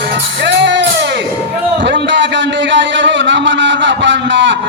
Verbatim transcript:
ಹುಂಡ ಗಂಡಿಗ ಇರು ನಮನಾದ ಬಣ್ಣ